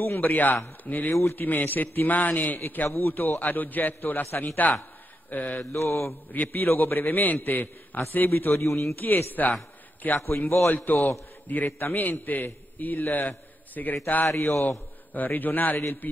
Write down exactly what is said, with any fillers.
Umbria nelle ultime settimane e che ha avuto ad oggetto la sanità. Eh, lo riepilogo brevemente. A seguito di un'inchiesta che ha coinvolto direttamente il segretario eh, regionale del P